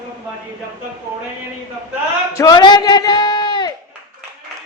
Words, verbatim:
जब तक तोड़ेंगे नहीं तब तक छोड़ेंगे नहीं।